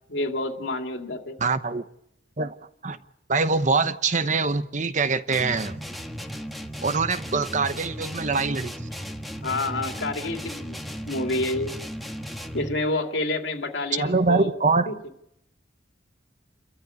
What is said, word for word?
ये बहुत मान योद्धा थे। हाँ भाई, भाई वो बहुत अच्छे थे। उनकी क्या कहते हैं, उन्होंने कारगिल युद्ध में लड़ाई लड़ी। हाँ हाँ, कारगिल मूवी है ये, इसमें वो अकेले अपने बटालियन। चलो भाई, और